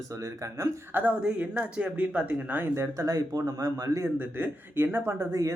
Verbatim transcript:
சொல்லியிருக்காங்க. அதாவது என்னாச்சு அப்படின்னு பார்த்தீங்கன்னா, இந்த இடத்துல இப்போ நம்ம மல்லி இருந்துட்டு என்ன பண்ணுறது